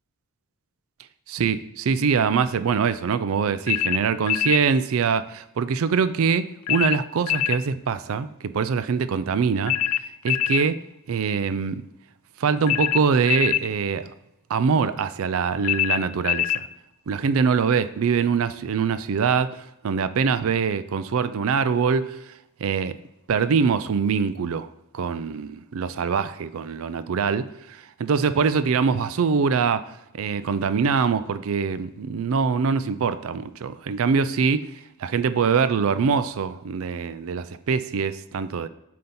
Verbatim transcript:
Sí, sí, sí, además, eh, bueno, eso, ¿no? Como vos decís, generar conciencia, porque yo creo que una de las cosas que a veces pasa, que por eso la gente contamina, es que eh, falta un poco de eh, amor hacia la, la naturaleza. La gente no lo ve, vive en una, ci- en una ciudad donde apenas ve con suerte un árbol, eh, perdimos un vínculo con lo salvaje, con lo natural. Entonces por eso tiramos basura, eh, contaminamos, porque no, no nos importa mucho. En cambio, sí, la gente puede ver lo hermoso de, de las especies, tanto de